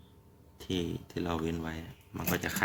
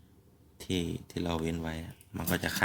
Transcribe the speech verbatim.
ที่ที่เราเว้นไว้มันก็จะ